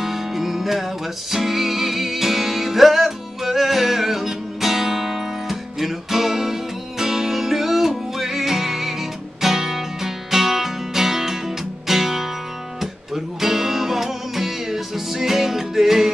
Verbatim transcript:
and now I see the world in a whole new way. But what I wanna miss a single day.